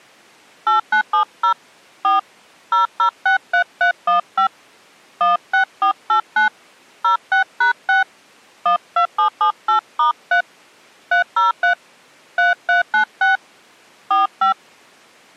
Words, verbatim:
(no speech)